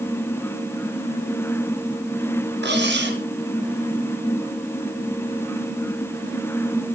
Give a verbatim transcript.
(no speech)